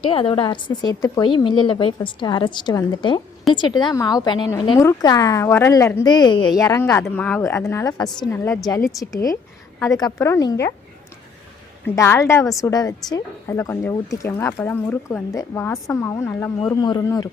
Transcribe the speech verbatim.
அதோட அரிசி சேர்த்து போய் மில்லில் போய் ஃபஸ்ட்டு அரைச்சிட்டு வந்துட்டேன். அரைச்சிட்டு தான் மாவு பிணையணும், இல்லை முறுக்கு உரல்லேருந்து இறங்காது மாவு. அதனால் ஃபஸ்ட்டு நல்லா ஜலிச்சுட்டு அதுக்கப்புறம் நீங்கள் டால்டாவை சுட வச்சு அதில் கொஞ்சம் ஊற்றிக்கோங்க. அப்போ தான் முறுக்கு வந்து வாசமாகவும் நல்லா மொறு மொறுன்னு இருக்கும்.